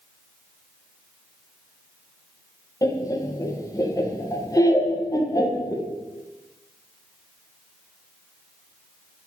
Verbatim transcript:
(no speech)